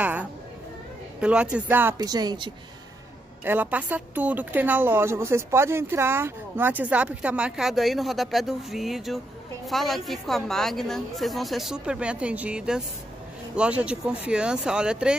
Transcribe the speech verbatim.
pelo WhatsApp, gente. Ela passa tudo que tem na loja. Vocês podem entrar no WhatsApp que tá marcado aí no rodapé do vídeo. Fala aqui com a Magna. Vocês vão ser super bem atendidas. Loja de confiança. Olha, três